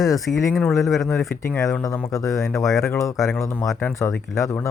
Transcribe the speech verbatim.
സീലിങ്ങിനുള്ളിൽ വരുന്ന ഒരു ഫിറ്റിംഗ് ആയതുകൊണ്ട് നമുക്കത് അതിൻ്റെ വയറുകളോ കാര്യങ്ങളൊന്നും മാറ്റാൻ സാധിക്കില്ല. അതുകൊണ്ട്